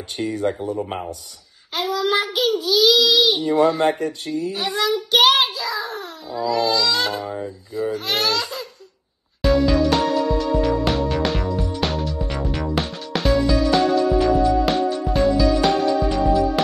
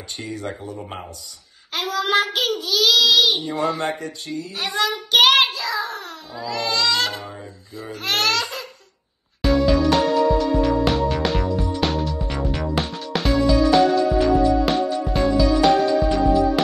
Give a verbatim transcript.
Cheese like a little mouse. I want mac and cheese. You want mac and cheese? I want ketchup. Oh my goodness.